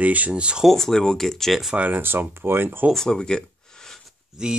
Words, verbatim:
Hopefully we'll get Jetfire at some point. Hopefully we'll get the